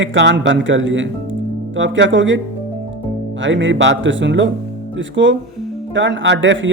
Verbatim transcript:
कान बंद कर लिए तो आप क्या कहोगे, भाई मेरी बात तो सुन लो। इसको टर्न अ डेफ